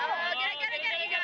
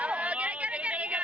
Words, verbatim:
Oh, get it, get it, get it.